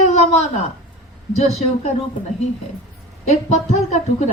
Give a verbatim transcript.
जमाना जो शिव का रूप नहीं है, एक पत्थर का टुकड़ा